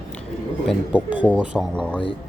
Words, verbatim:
เป็นปกโพสองร้อย